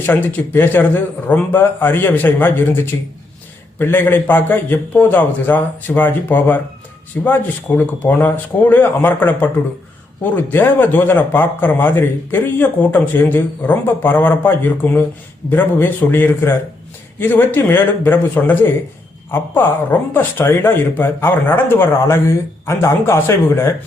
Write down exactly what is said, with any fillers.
சந்திச்சு பேசுறது ரொம்ப அரிய விஷயமா இருந்துச்சு. பிள்ளைகளை பார்க்க எப்போதாவது தான் சிவாஜி போவார். சிவாஜி ஸ்கூலுக்கு போனால் ஸ்கூலே அமர்க்களப்பட்டுடும். ஒரு தேவ தூதனை பார்க்குற மாதிரி பெரிய கூட்டம் சேர்ந்து ரொம்ப பரபரப்பாக இருக்கும்னு பிரபுவே சொல்லியிருக்கிறார். இது பற்றி மேலும் பிரபு சொன்னது, அப்பா ரொம்ப ஸ்டைலாக இருப்பார். அவர் நடந்து வர்ற அழகு, அந்த அங்க அசைவுகளை